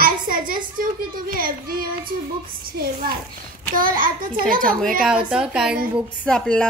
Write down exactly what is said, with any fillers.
I suggest you की तुम्ही every इयरची books ठेवा. तर आता त्याच्यामुळे काय होतं कारण बुक्स आपल्याला